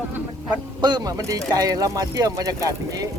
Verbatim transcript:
มันปลื้มอ่ะมันดีใจเรามาเที่ยวบรรยากาศอย่างนี้